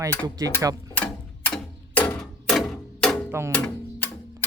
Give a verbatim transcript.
ไม่จุกจิกครับต้อง